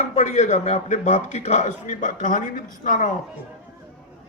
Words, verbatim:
पढ़िएगा, मैं अपने बाप की कहानी नहीं सुना रहा हूं आपको।